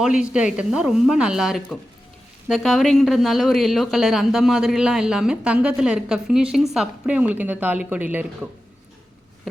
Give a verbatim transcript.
Polished item தான், ரொம்ப நல்லாயிருக்கும். இந்த கவரிங்கிறதுனால ஒரு எல்லோ கலர் அந்த மாதிரிலாம் எல்லாமே தங்கத்தில் இருக்க ஃபினிஷிங்ஸ் அப்படியே உங்களுக்கு இந்த தாலிக்கொடியில் இருக்கும்.